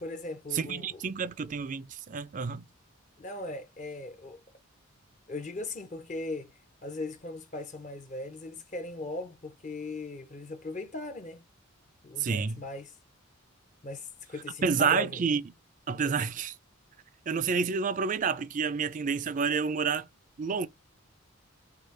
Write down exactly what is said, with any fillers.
Por exemplo, cinquenta e o- cinco é porque eu tenho vinte. É, aham. não é, é, o- eu digo assim, porque às vezes quando os pais são mais velhos, eles querem logo, porque para eles aproveitarem, né? Os netos, Sim. mas, mas cinquenta e cinco tá Apesar bom, viu? que, apesar que, eu não sei nem se eles vão aproveitar, porque a minha tendência agora é eu morar longe.